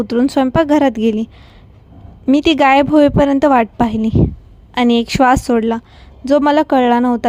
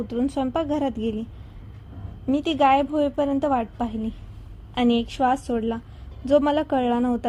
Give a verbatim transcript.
उतरून स्वयंपाकघरात गेली. मी ती गायब होईपर्यंत वाट पाहिली आणि एक श्वास सोडला जो मला कळला नव्हता.